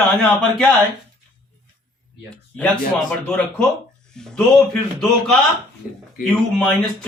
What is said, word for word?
यहाँ पर क्या है, यक्स, वहां पर दो रखो, दो फिर दो का क्यूब माइनस